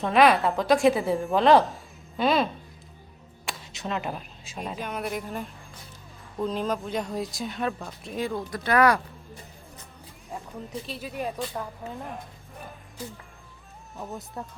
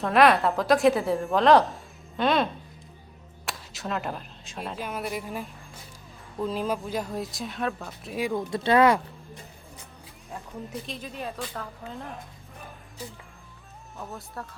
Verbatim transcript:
সোনা তারপর তো খেতে দেবে বলো। হুম সোনাটা আমার সোনাটা। আমাদের এখানে পূর্ণিমা পূজা হয়েছে। আর বাপরে রোদটা এখন থেকেই যদি এত তাপ হয় না, খুব অবস্থা।